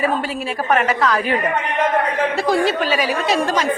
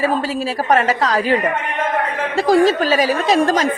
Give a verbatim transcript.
മുമ്പിൽ ഇങ്ങനെയൊക്കെ പറയേണ്ട കാര്യമുണ്ടോ? ഇത് കുഞ്ഞു പിള്ളേരല്ലേ, ഇവർക്ക് എന്ത് മനസ്സിലാവും?